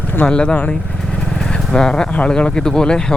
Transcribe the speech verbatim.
നല്ലതാണ്. വേറെ ആളുകളൊക്കെ ഇതുപോലെ